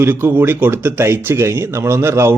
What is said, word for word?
ഉരുക്ക് കൂടി കൊടുത്ത് തയ്ച്ച് കഴിഞ്ഞ് നമ്മളൊന്ന് റൗണ്ട്